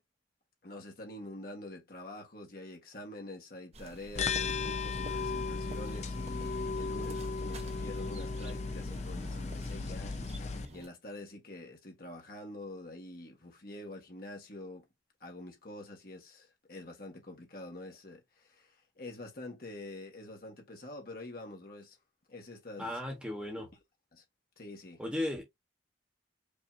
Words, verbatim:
nos están inundando de trabajos y hay exámenes, hay tareas, hay presentaciones. El lunes nos dieron unas prácticas, entonces empecé ya. Y en las tardes sí que estoy trabajando, de ahí uf, llego al gimnasio, hago mis cosas y es, es bastante complicado, ¿no? Es, es, bastante, es bastante pesado, pero ahí vamos, bro. Es, es esta... Ah, qué bueno. Sí, sí. Oye,